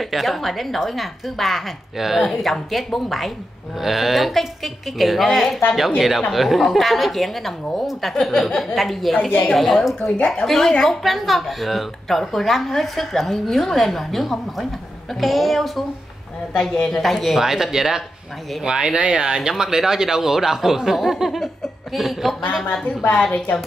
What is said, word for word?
Dạ. Giống mà đến nỗi nha, thứ ba ha. Dạ. Chồng chết bốn bảy. À. Giống cái cái cái kỳ đó. Dạ. Giống vậy đâu. Còn ta nói chuyện cái nằm ngủ, người ta người ta đi về cái gì vậy? Ông cười gắt, ông nói cục lắm con. Dạ. Trời cô ráng hết sức là nhướng lên mà nhướng không nổi nè. Nó kéo xuống. Ta về rồi. Ta về. Ngoại thích vậy đó. Ngoại vậy. Ngoại nói à, nhắm mắt để đó chứ đâu ngủ đâu. Không ngủ. Cái cục mà mà thứ ba rồi chồng